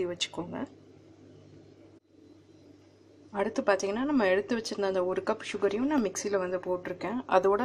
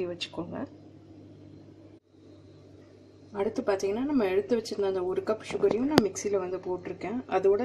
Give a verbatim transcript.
வச்சுக்கோங்க. அடுத்து பார்த்தீங்கன்னா நம்ம எடுத்து வச்சிருந்த அந்த ஒரு கப் சுகரையும் நான் மிக்சியில் வந்து போட்டிருக்கேன். அதோட